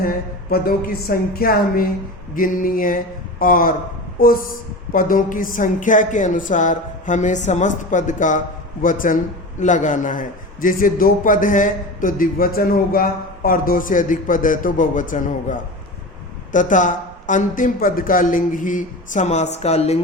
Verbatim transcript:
है, पदों की संख्या हमें गिननी है और उस पदों की संख्या के अनुसार हमें समस्त पद का वचन लगाना है। जैसे दो पद है तो द्विवचन होगा और दो से अधिक पद है तो बहुवचन होगा, तथा अंतिम पद का लिंग ही समास का लिंग